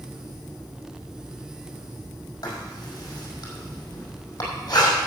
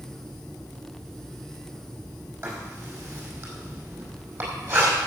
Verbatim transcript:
(no speech)